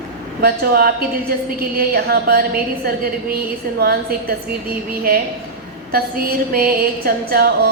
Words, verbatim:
बच्चों आपकी दिलचस्पी के लिए यहाँ पर मेरी सरगर्मी इस उन्वान से एक तस्वीर दी हुई है। तस्वीर में एक चमचा और